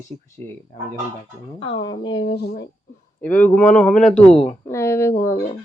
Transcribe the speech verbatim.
বেশি খুশি হয়ে গেলে আমি যখন ডাকলাম। আমি এভাবে ঘুমাই। এভাবে ঘুমানো হবে না তো। না এভাবে ঘুমাবো।